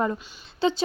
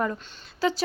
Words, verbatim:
পারো। তো